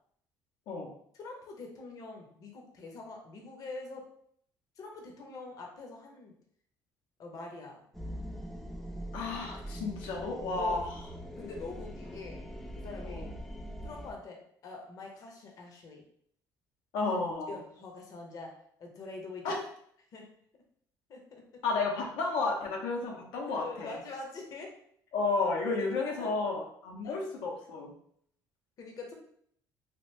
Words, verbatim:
어, 트럼프 대통령 미국 대사관 미국에서 트럼프 대통령 앞에서 한 어, 말이야. 아, 진짜로? 와. 어. 근데 너무 웃긴 게 그 사람이 트럼프한테 어, My cousin Ashley. 어. 거기서 이제 트레이드 위드. 아, 내가 봤던 것 같아. 나 그 영상 봤던 것 같아. 맞지 맞지. 어, 이거 유명해서 안 볼 수가 없어. 그니까